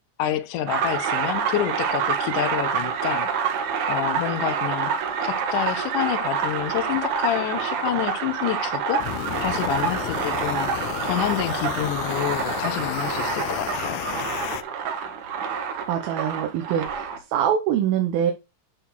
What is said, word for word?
아예 제가 나가 있으면 들어올 때까지 기다려야 되니까 어 뭔가 그냥 각자의 시간을 가지면서 생각할 시간을 충분히 주고 다시 만났을 때 좀 전환된 기분으로 다시 만날 수 있을 것 같아요. 맞아요. 이게 싸우고 있는데